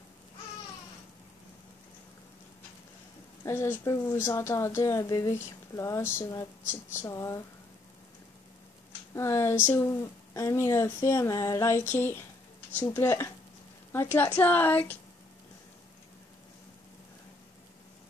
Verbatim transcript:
Là, ça se peut que vous entendez un bébé qui pleure, c'est ma petite soeur. Euh, si vous aimez le film, euh, likez, s'il vous plaît. Un clac clac!